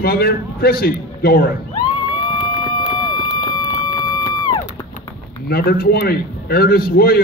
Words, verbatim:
Mother Chrissy Doran. Number twenty, Erdis Williams.